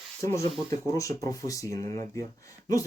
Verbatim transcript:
Це може бути хороший професійний набір. Ну,